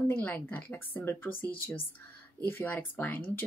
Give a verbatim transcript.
something like that, like simple procedures if you are explaining to